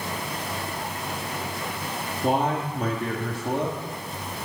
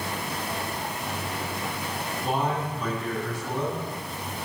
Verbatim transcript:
Why, my dear Ursula,